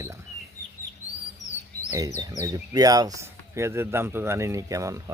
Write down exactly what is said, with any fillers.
দিলাম। এই দেখেন, এই যে পেঁয়াজ, পেঁয়াজের দাম তো জানিনি কেমন হয়।